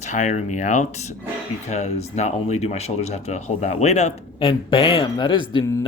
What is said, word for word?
tiring me out because not only do my shoulders have to hold that weight up, and bam, that is the